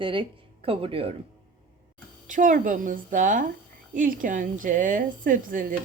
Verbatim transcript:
ekleyerek kavuruyorum. Çorbamızda ilk önce sebzeleri